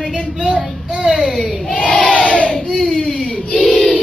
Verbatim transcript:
Again, blue. A. A. E. E.